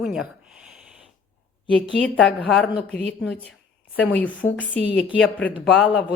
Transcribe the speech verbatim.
красунях, які так гарно квітнуть. Це мої фуксії, які я придбала в